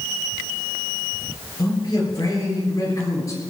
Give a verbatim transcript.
Don't be afraid, redcoats.